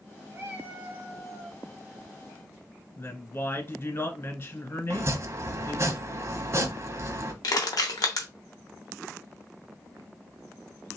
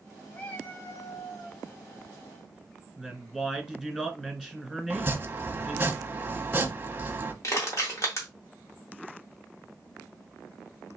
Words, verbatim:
Then why did you not mention her name? It's